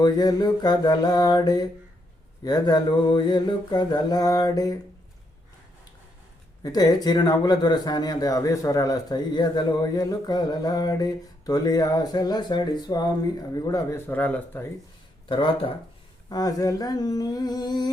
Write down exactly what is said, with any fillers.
ఎలు కదలాడే ఎదలో ఎలు కదలాడే. అయితే చిరునవ్వుల దొరసాని అంటే అవే స్వరాలు వస్తాయి. ఎదలో ఎలు కదలాడే తొలి ఆశల సడి స్వామి, అవి కూడా అవే స్వరాలు వస్తాయి. తర్వాత ఆశలన్నీ